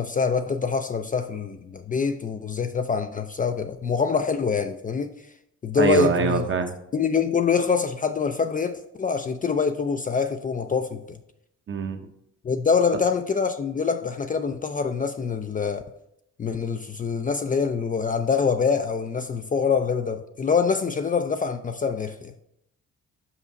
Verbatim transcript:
نفسها بقى، تبدأ حافظة نفسها في البيت وازاي تدافع عن نفسها وكده، مغامرة حلوة يعني فاهمني. يفضلوا بقى ايوه ايوه يبقوا فعلا. مين اليوم كله يخلص عشان لحد ما الفجر يطلع عشان يبتدوا بقى يطلبوا اسعاف، يطلبوا مطافي وبتاع. امم. والدولة بتعمل كده عشان بيقول لك احنا كده بنطهر الناس من ال من ال- الناس اللي هي اللي عندها وباء، او الناس الفقراء اللي هي بده- اللي هو الناس مش هتقدر تدافع عن نفسها من الاخر يعني.